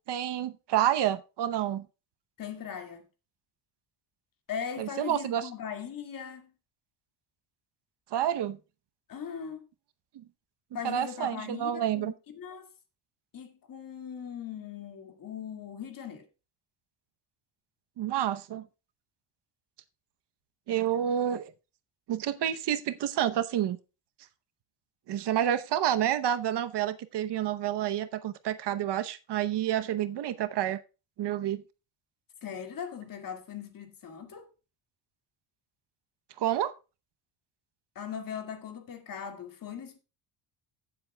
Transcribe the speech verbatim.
Tem praia ou não? Tem praia. É, e Deve ser faz bom, você divisa com a gosta. Bahia. Sério? Ah, faz divisa com a Interessante, não Bahia, com lembro. Minas e com o Rio de Janeiro. Massa. Eu nunca conheci Espírito Santo, assim. Jamais já ouvi falar, né? Da, da novela que teve uma novela aí, até contra o pecado, eu acho. Aí achei muito bonita a praia. Me ouvi. Sério, da Cor do Pecado foi no Espírito Santo? Como? A novela da Cor do Pecado foi no. Es-